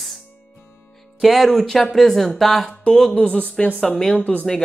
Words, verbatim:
Quero te apresentar todos os pensamentos negativos